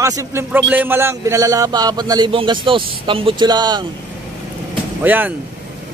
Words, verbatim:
Mga simpleng problema lang, pinalala pa apat na libong gastos, tambutso lang. O yan.